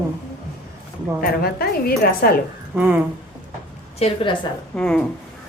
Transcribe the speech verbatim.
తర్వాత ఇవి రసాలు, చెరుకు రసాలు.